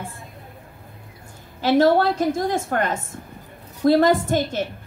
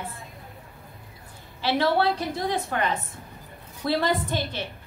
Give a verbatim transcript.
And no one can do this for us. We must take it.